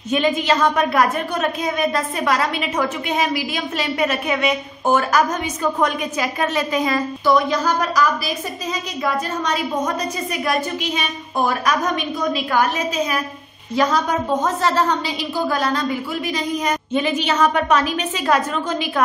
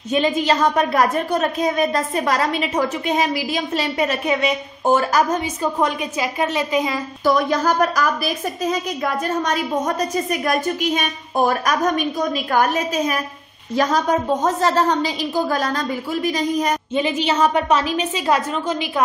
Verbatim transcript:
ये ले जी यहाँ पर गाजर को रखे हुए दस से बारह मिनट हो चुके हैं मीडियम फ्लेम पे रखे हुए, और अब हम इसको खोल के चेक कर लेते हैं। तो यहाँ पर आप देख सकते हैं कि गाजर हमारी बहुत अच्छे से गल चुकी हैं और अब हम इनको निकाल लेते हैं। यहाँ पर बहुत ज्यादा हमने इनको गलाना बिल्कुल भी नहीं है। ये ले जी यहाँ पर पानी में से गाजरों को निकाल